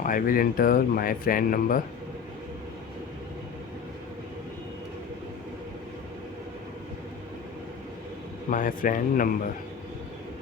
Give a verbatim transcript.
I will enter my friend number. My friend number.